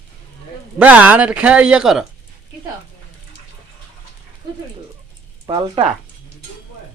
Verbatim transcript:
बे आने खा ये कर पाल्टा